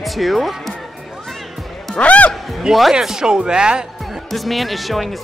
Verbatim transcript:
Two? You what? Can't show that. This man is showing his